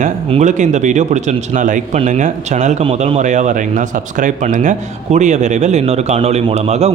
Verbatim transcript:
உங்களுக்கு இந்த வீடியோ பிடிச்சிருந்துச்சுன்னா லைக் பண்ணுங்கள். சேனலுக்கு முதல் முறையாக வரீங்கன்னா சப்ஸ்கிரைப் பண்ணுங்கள். கூடிய விரைவில் இன்னொரு காணொளி மூலமாக